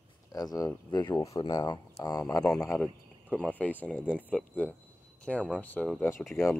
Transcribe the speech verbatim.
as a visual for now. Um, I don't know how to put my face in it and then flip the camera, so that's what you got.